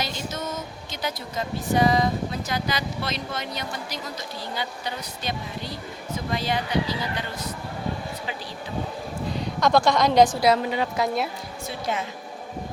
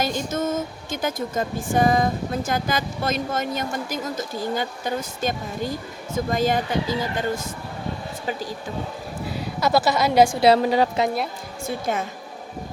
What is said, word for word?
Selain itu, kita juga bisa mencatat poin-poin yang penting untuk diingat terus setiap hari supaya teringat terus, seperti itu. Apakah Anda sudah menerapkannya? Sudah.